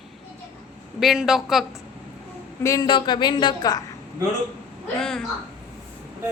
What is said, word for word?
बिनडोक बिनडोक बिनडोक